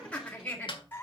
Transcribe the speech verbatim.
(no speech)